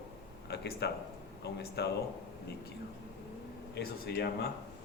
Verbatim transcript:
¿a qué estado? A un estado líquido. Eso se llama